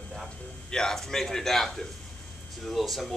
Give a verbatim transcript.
Adaptive? Yeah, I have to make it adaptive to the little symbol.